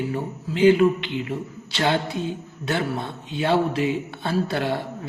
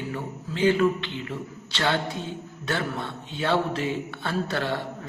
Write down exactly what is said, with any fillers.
ಇನ್ನು ಮೇಲು ಕೀಳು, ಜಾತಿ ಧರ್ಮ ಯಾವುದೇ ಅಂತರ